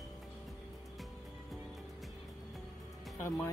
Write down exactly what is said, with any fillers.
Uh, my